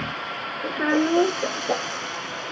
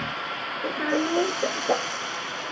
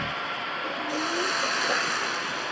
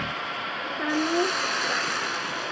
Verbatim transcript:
Paano?